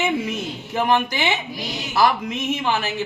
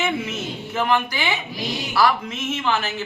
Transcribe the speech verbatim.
मी, क्या मानते हैं? मी। आप मी ही मानेंगे।